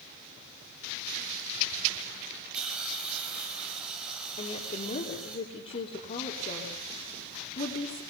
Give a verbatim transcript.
And yet the moon, if you choose to call it so, would be